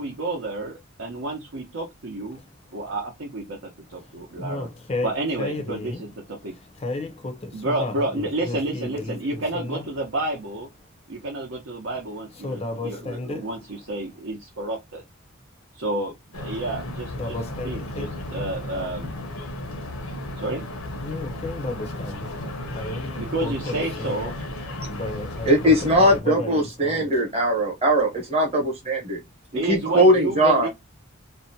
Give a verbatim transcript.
we go there, and once we talk to you, well, I think we better to talk to Lara. Okay, but anyway, Kairi, because this is the topic. Bro, bro, listen, listen, listen. You cannot go to the Bible. You cannot go to the Bible once so you, you once you say it's corrupted. So yeah, just just, just uh, uh, sorry. Because you say so. It, it's not double standard, Arrow. Arrow, it's not double standard. You keep quoting John.